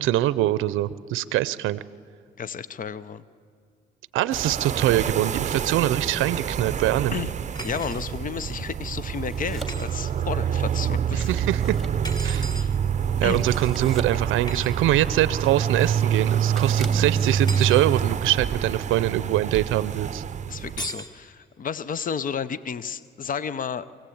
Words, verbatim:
zehn Euro oder so. Das ist geistkrank. Das ist echt teuer geworden. Alles ist so teuer geworden. Die Inflation hat richtig reingeknallt bei allem. Ja, und das Problem ist, ich krieg nicht so viel mehr Geld als vor der Inflation. Ja, unser Konsum wird einfach eingeschränkt. Guck mal, jetzt selbst draußen essen gehen. Das kostet sechzig, siebzig Euro, wenn du gescheit mit deiner Freundin irgendwo ein Date haben willst. Das ist wirklich so. Was, was ist denn so dein Lieblings... Sag mir mal...